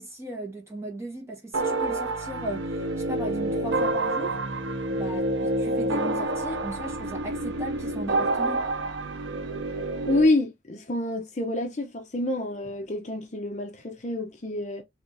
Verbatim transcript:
aussi euh, de ton mode de vie, parce que si tu peux le sortir, euh, je sais pas, par exemple trois fois par jour, bah tu fais des longues sorties, en soi je trouve ça acceptable qu'ils soient en appartement. Oui, enfin, c'est relatif forcément. euh, quelqu'un qui le maltraiterait ou qui, euh,